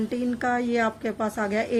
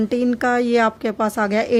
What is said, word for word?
nineteen का ये आपके पास आ गया